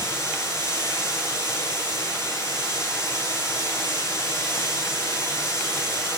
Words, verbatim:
(no speech)